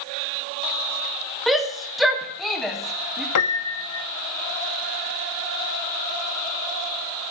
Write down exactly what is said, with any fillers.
Mister Penis.